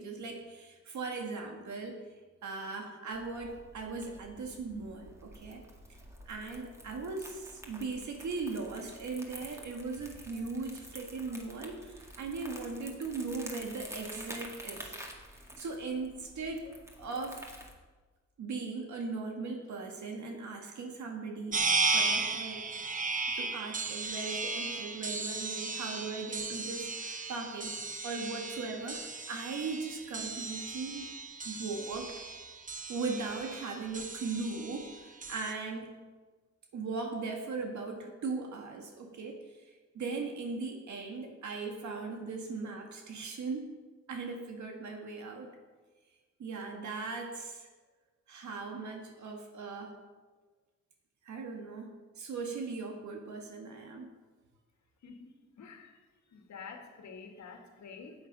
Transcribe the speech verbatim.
Because like for example, uh, I would I was at this mall, okay, and I was basically lost in there. It was a huge freaking mall, and I wanted to know where the exit is. So instead of being a normal person and asking somebody for their help to ask them where is the exit, where do I exit, how do I get to this parking or whatsoever, I just completely walked without having a clue and walked there for about two hours. Okay, then in the end, I found this map station and I figured my way out. Yeah, that's how much of a, I don't know, socially awkward person I am. That's great. That's great.